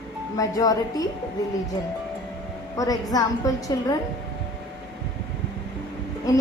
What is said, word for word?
majority religion. For example, children,